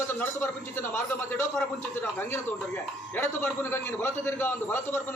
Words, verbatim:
ನಡತು ಬರ್ಪುಂಚಿನ ಮಾರ್ಗ ಮಧ್ಯೆಡೋ ಪರಪುಂಚಿನ ಗಂಗಿನ ತೋಟರಿಗೆ ಎಡತು ಬರ್ಪುನ ಗಂಗಿನ ಬಲತು ತಿರ್ಗ ಒಂದು ಬಲತು ಬರ್ಪುನ